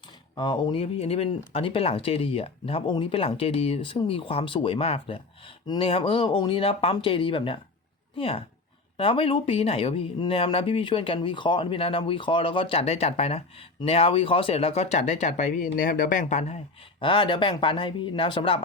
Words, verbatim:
อ๋อองค์นี้พี่อันนี้เป็นอันนี้เป็นหลังเจดีย์อ่ะนะครับองค์นี้เป็นหลังเจดีย์ซึ่งมีความสวยมากเลยนี่ครับเออองค์นี้นะปั๊มเจดีย์แบบเนี้ยเนี่ยนะไม่รู้ปีไหนวะพี่แนวนะพี่พี่ช่วยกันวิเคราะห์พี่นะนะวิเคราะห์แล้วก็จัดได้จัดไปนะแนววิเคราะห์เสร็จแล้วก็จัดได้จัดไปพี่นะครับเดี๋ยวแบ่งปันให้อ่าเดี๋ยวแบ่งปันให้พี่นะสำหรับ